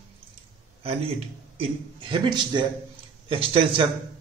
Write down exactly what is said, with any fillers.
and it inhibits the extension